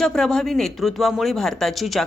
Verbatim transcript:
प्रभावी नेतृत्वामुळे भारताची